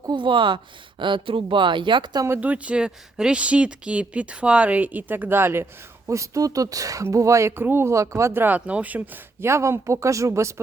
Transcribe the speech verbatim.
бокова е, труба, як там ідуть решітки під фари і так далі. Ось тут от буває кругла, квадратна. В общем, я вам покажу безпосередньо.